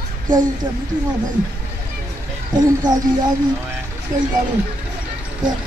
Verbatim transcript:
कई मीटिंग हो गई करीम काजी आ गई कई दारू